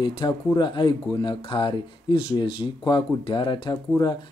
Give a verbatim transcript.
Takura aigona kare, izvezvi kwakudhara Takura